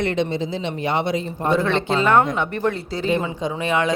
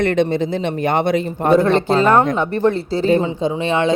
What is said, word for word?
இடமிருந்து நம் யாவரையும் பாதுகாப்பானாக. நபி வழி தெரியும் கருணையாளர்